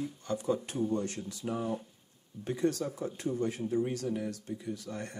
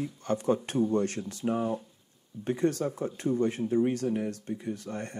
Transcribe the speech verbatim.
I've got two versions now. Because I've got two versions, the reason is because I